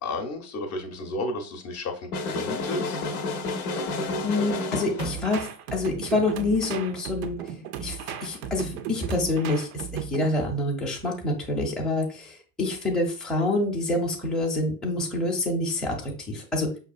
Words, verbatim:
Angst oder vielleicht 'n bisschen Sorge, dass du's nicht schaffen könntest? Hm, also, ich war f also, ich war noch nie so 'n so 'n ich f ich also, ich persönlich ist echt jeder hat einen anderen Geschmack natürlich, aber ich finde Frauen, die sehr muskulör sind muskulös sind, nicht sehr attraktiv. Also